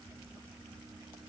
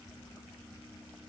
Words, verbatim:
(no speech)